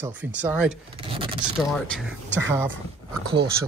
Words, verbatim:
stuff inside, we can start to have a closer